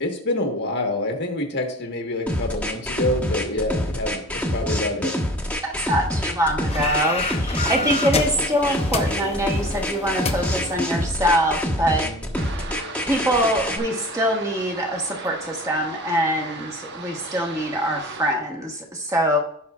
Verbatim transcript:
It's been a while. I think we texted maybe, like, a couple months ago, but yeah, yeah, it's probably about it. That's not too long ago. I think it is still important. I know you said you want to focus on yourself, but people, we still need a support system and we still need our friends. So